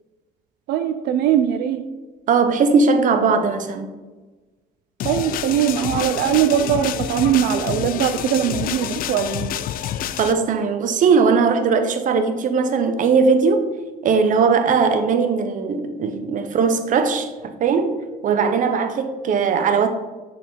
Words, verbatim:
طيب تمام، يا ريت. اه، بحيث نشجع بعض مثلا. طيب تمام، انا على الاقل برضه اعرف اتعامل مع الاولاد بعد كده لما يجوا يبصوا عليه. خلاص تمام. بصي، هو انا هروح دلوقتي اشوف على اليوتيوب مثلا اي فيديو آه، اللي هو بقى الماني من ال من فروم سكراتش حرفيا، وبعدين ابعتلك آه، على واتس